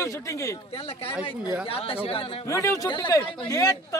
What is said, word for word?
shooting video shooting